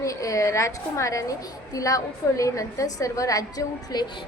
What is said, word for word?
राजकुमाराने तिला उठवले. नंतर सर्व राज्य उठले.